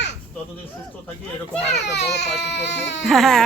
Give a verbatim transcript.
ততদিন সুস্থ থাকি, এরকম আরেকটা বড় পার্টি করব।